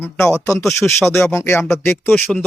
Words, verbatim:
আমটা অত্যন্ত সুস্বাদু এবং এই আমটা দেখতেও সুন্দর।